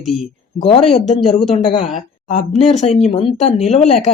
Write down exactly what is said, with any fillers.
ఘోర యుద్ధం జరుగుతుండగా అబ్నేర్ సైన్యం అంతా నిలవలేక